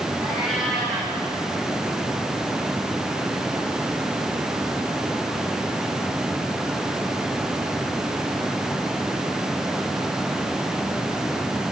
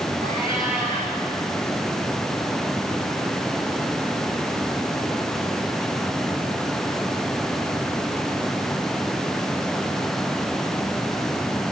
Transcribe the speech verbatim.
(no speech)